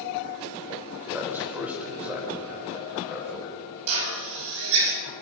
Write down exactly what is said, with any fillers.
That was the first thing, exactly.